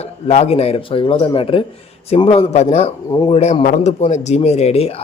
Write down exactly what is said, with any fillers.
Login ஆயிடும். So இவ்வளோ தான் மேட்ரு. சிம்பிளாக வந்து பார்த்தீங்கன்னா உங்களுடைய மறந்து போன ஜிமெயில் ஐடி